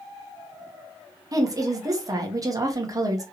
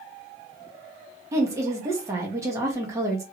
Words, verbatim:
Hence, it is this side which has often colored